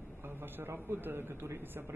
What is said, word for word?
Ваша работа, которая